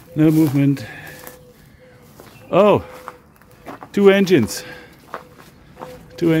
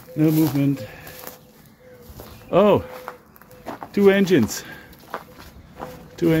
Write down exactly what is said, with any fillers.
No movement. Oh, two engines. Two engines.